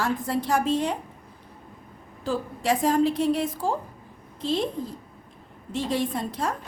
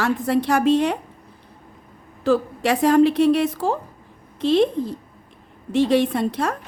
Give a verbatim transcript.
पूर्णांक संख्या भी है। तो कैसे हम लिखेंगे इसको कि दी गई संख्या